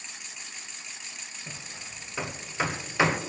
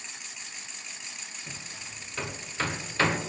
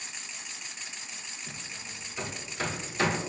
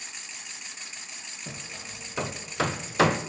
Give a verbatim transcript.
(no speech)